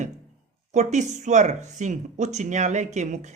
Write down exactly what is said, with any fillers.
कोटेश्वर सिंह उच्च न्यायालय के मुख्य